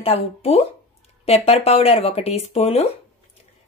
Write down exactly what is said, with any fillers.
ఉప్పు, pepper powder ఒక tea spoon,